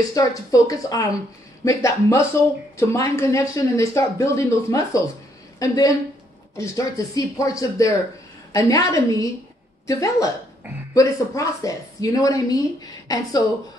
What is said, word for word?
They start to focus on, make that muscle to mind connection, and they start building those muscles. And then you start to see parts of their anatomy develop. But it's a process, you know what I mean? And so